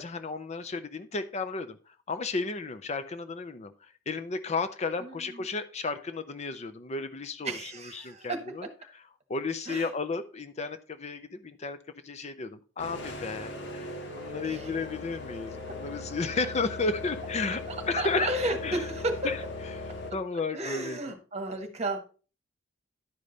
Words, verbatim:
hani, onların söylediğini tekrarlıyordum ama şeyini bilmiyorum, şarkının adını bilmiyorum. Elimde kağıt kalem koşa Hımm. koşa şarkının adını yazıyordum. Böyle bir liste oluşturmuştum kendime. O listeyi alıp internet kafeye gidip internet kafeciye şey diyordum: "Abi be, bunları indirebilir miyiz? Bunları sil" Tam olarak böyleydi. Harika.